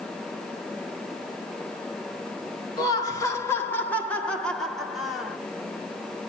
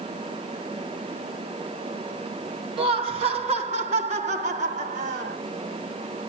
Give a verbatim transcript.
(no speech)